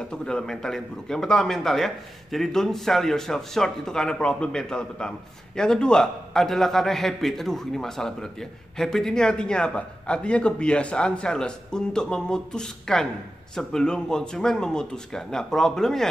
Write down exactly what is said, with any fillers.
Jatuh ke dalam mental yang buruk. Yang pertama mental ya. Jadi don't sell yourself short, itu karena problem mental pertama. Yang kedua adalah karena habit. Aduh, ini masalah berat ya. Habit ini artinya apa? Artinya kebiasaan sales untuk memutuskan sebelum konsumen memutuskan. Nah, problemnya